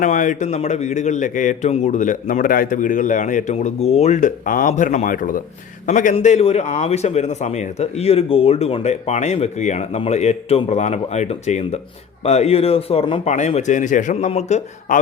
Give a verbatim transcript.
പ്രധാനമായിട്ടും നമ്മുടെ വീടുകളിലൊക്കെ ഏറ്റവും കൂടുതൽ നമ്മുടെ രാജ്യത്തെ വീടുകളിലാണ് ഏറ്റവും കൂടുതൽ ഗോൾഡ് ആഭരണമായിട്ടുള്ളത്. നമുക്ക് എന്തെങ്കിലും ഒരു ആവശ്യം വരുന്ന സമയത്ത് ഈ ഒരു ഗോൾഡ് കൊണ്ട് പണയം വെക്കുകയാണ് നമ്മൾ ഏറ്റവും പ്രധാനമായിട്ടും ചെയ്യുന്നത്. ഈ ഒരു സ്വർണം പണയം വെച്ചതിന് ശേഷം നമുക്ക്